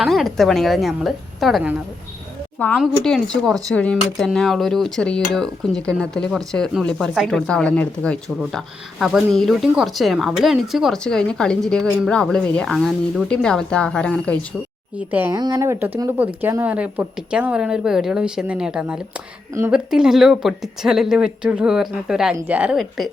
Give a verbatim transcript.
ആണ് അടുത്ത പണികൾ നമ്മൾ തുടങ്ങുന്നത്. വാമിക്കുട്ടി എണിച്ച് കുറച്ച് കഴിയുമ്പോൾ തന്നെ അവളൊരു ചെറിയൊരു കുഞ്ചിക്കിണ്ണത്തിൽ കുറച്ച് നുള്ളിപ്പറിച്ചിട്ട് കൊടുത്ത് അവൾ തന്നെ എടുത്ത് കഴിച്ചോളൂ കേട്ടോ. അപ്പോൾ നീലൂട്ടിയും കുറച്ച് നേരം അവൾ എണിച്ച് കുറച്ച് കഴിഞ്ഞ് കളിയും ചിരിയൊക്കെ കഴിയുമ്പോൾ അവൾ വരിക. അങ്ങനെ നീലൂട്ടിയും രാവിലത്തെ ആഹാരം അങ്ങനെ കഴിച്ചു. ഈ തേങ്ങ അങ്ങനെ വെട്ടത്തിങ്ങോട്ട് പൊതിക്കാന്ന് പറയും പൊട്ടിക്കാന്ന് പറയുന്ന ഒരു പേടിയുള്ള വിഷയം തന്നെ കേട്ടോ. എന്നാലും നിവൃത്തിയില്ലല്ലോ, പൊട്ടിച്ചാലല്ലേ പറ്റുള്ളൂ പറഞ്ഞിട്ട് ഒരു അഞ്ചാറ് വെട്ട്